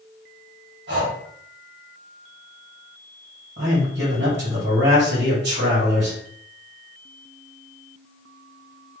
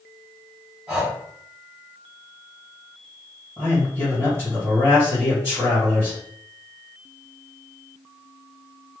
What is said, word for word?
I am given up to the voracity of travellers.